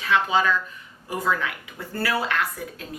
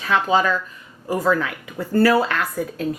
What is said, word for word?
tap water overnight with no acid in